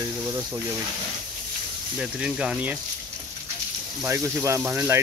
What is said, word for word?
ज़बरदस्त हो गया भाई, बेहतरीन कहानी है। भाई को इसी बहाने लाइट